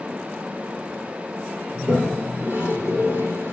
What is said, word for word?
(no speech)